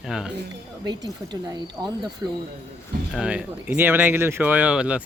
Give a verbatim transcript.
Waiting for to night on the floor. ഇനി എവിടെയെങ്കിലും ഷോയോ വല്ല